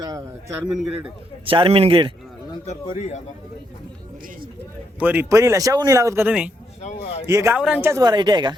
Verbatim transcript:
चारमीन grade चारमीन grade नंतर परी आला परी परीला शाहू नाही लावत का तुम्ही? हे गावरांच्याच व्हरायटी आहे का?